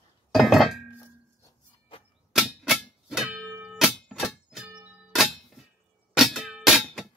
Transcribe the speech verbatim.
(no speech)